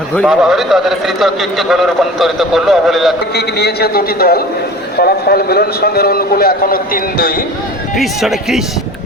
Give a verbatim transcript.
বাবাহরি তাদের তৃতীয় কিককে গোলে রূপান্তরিত করলো অবলীলা। কিক নিয়েছে দুটি দল, ফলাফল মিলন সংঘের অনুকূলে এখনো তিন দুই। ক্রিস ছড়ে ক্রিস